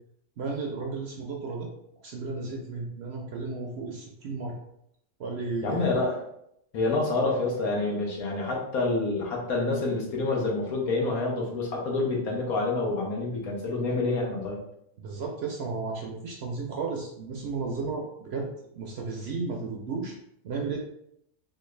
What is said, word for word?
مع ان الراجل اللي اسمه دكتور ده، اقسم بالله انا زهقت منه، لان انا مكلمه فوق ال ستين مره وقال لي يا عم كلمني. لا، هي ناقصه قرف يا اسطى، يعني مش يعني حتى ال... حتى الناس الستريمرز المفروض جايين وهياخدوا فلوس، حتى دول بيتنكوا علينا وعمالين بيكنسلوا، نعمل ايه احنا طيب؟ بالظبط يا اسطى، ما هو عشان ما فيش تنظيم خالص، الناس المنظمه بجد مستفزين ما بيردوش، هنعمل ايه؟